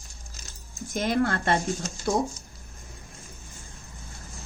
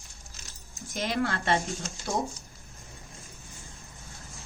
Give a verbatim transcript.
जय माता दी भक्तों।